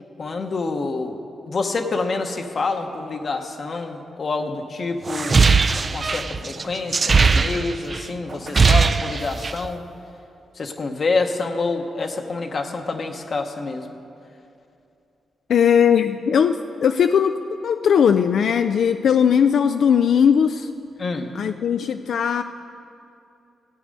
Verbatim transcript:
Quando você pelo menos se falam por ligação ou algo do tipo, com uma certa frequência, vezes, assim, vocês falam por ligação, vocês conversam ou essa comunicação está bem escassa mesmo? É, eu, eu fico no controle, né? De pelo menos aos domingos Hum. a gente tá